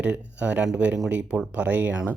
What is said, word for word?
രണ്ടുപേരും കൂടി ഇപ്പോൾ പറയുകയാണ്.